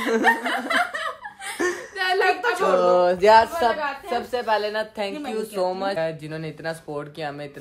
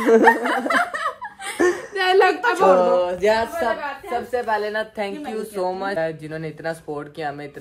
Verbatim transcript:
तो यार सब सबसे पहले ना थैंक यू सो मच जिन्होंने इतना सपोर्ट किया हमें।